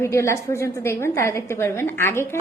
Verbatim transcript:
video last পর্যন্ত দেখবেন, তারা দেখতে পারবেন আগেকার